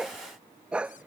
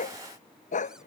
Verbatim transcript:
(no speech)